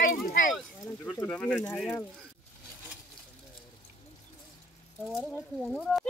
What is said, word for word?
Hey.